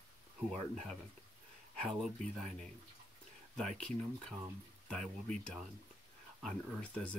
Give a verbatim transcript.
who art in heaven, hallowed be thy name. Thy kingdom come, thy will be done, on earth as